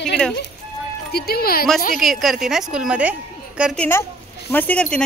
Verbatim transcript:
तिकडं मस्ती करते ना स्कूल मध्ये, करते ना मस्ती करते ना.